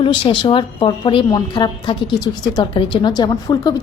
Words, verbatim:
শেষ হওয়ার পরপরই মন খারাপ থাকে কিছু কিছু তরকারির জন্য, যেমন ফুলকপি